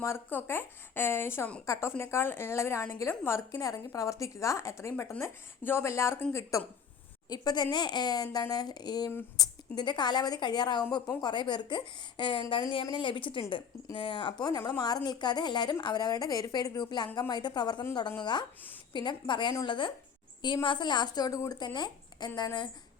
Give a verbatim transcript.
മാർക്കൊക്കെ കട്ട് ഓഫിനേക്കാൾ ഉള്ളവരാണെങ്കിലും വർക്കിന് ഇറങ്ങി പ്രവർത്തിക്കുക. എത്രയും പെട്ടെന്ന് ജോബ് എല്ലാവർക്കും കിട്ടും. ഇപ്പം തന്നെ എന്താണ് ഈ ഇതിൻ്റെ കാലാവധി കഴിയാറാകുമ്പോൾ ഇപ്പം കുറേ പേർക്ക് എന്താണ് നിയമനം ലഭിച്ചിട്ടുണ്ട്. അപ്പോൾ നമ്മൾ മാറി നിൽക്കാതെ എല്ലാവരും അവരവരുടെ വെരിഫൈഡ് ഗ്രൂപ്പിൽ അംഗമായിട്ട് പ്രവർത്തനം തുടങ്ങുക. പിന്നെ പറയാനുള്ളത്, ഈ മാസം ലാസ്റ്റോടു കൂടി തന്നെ എന്താണ്